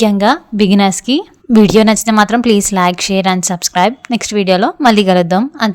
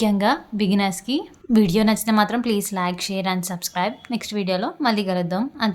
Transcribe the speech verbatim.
ముఖ్యంగా బిగినర్స్కి. వీడియో నచ్చితే మాత్రం please like, share and subscribe. Next వీడియోలో మళ్ళీ కలుద్దాం.